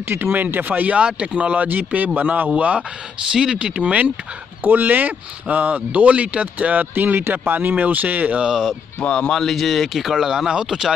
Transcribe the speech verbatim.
treatment F I R technology पे बना हुआ सीड ट्रीटमेंट को लें, दो लीटर तीन लीटर पानी में उसे मान लीजिए एक एकड़ लगाना हो तो चार